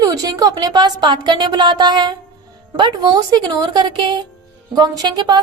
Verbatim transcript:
losing को अपने पास बात करने बुलाता है, बट वो उसे इग्नोर करके गोंगशेंग के पास